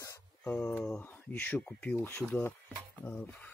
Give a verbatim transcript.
еще купил сюда